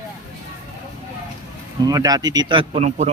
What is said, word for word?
Mga dati dito at punong-puno